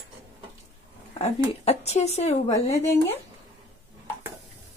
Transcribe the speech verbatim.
अभी अच्छे से उबलने देंगे।